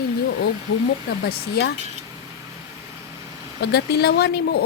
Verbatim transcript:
ninyo og humok na basya. Pagatilawan nimo